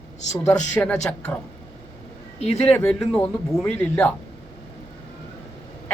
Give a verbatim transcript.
സുദർശന ചക്രം. ഇതിനെ വെല്ലുന്ന ഒന്ന് ഭൂമിയിലില്ല.